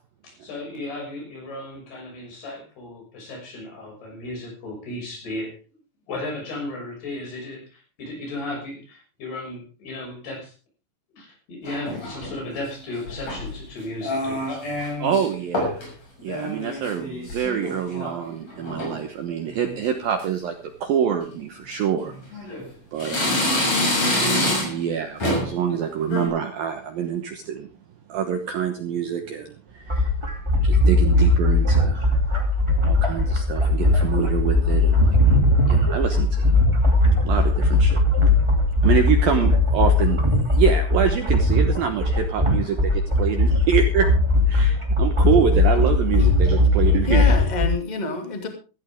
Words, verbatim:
So you have your, your own kind of insightful perception of a musical piece, be it whatever genre it is. It is you, do- you do have y- your own, you know, depth. You have some sort of a depth to your perception to, to music. Uh, and Oh yeah, yeah. I mean, that started very early on in my life. I mean, hip hip hop is like the core of me for sure. But um, yeah, for as long as I can remember, I, I, I've been interested in other kinds of music and just digging deeper into all kinds of stuff and getting familiar with it. And like, you know, I listen to a lot of different shit. I mean, if you come often, yeah, well, as you can see, there's not much hip hop music that gets played in here. I'm cool with it. I love the music that gets played in here. Yeah, and you know, it depends.